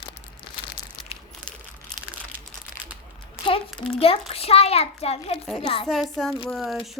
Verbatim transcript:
Hep gökkuşağı yapacağım. Hepsi ee, istersen şu